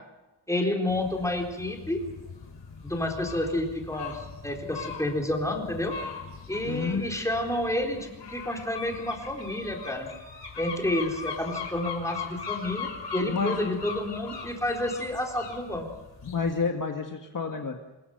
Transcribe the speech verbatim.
ele monta uma equipe de umas pessoas que ficam, é, ficam supervisionando, entendeu? E, uhum. e chamam ele tipo, que constrói meio que uma família, cara. Entre eles, acaba se tornando um laço de família, e ele cuida de todo mundo e faz esse assalto no banco. Mas, é, mas deixa eu te falar um negócio.